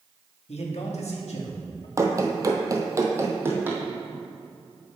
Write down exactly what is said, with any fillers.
He had gone to see Joan.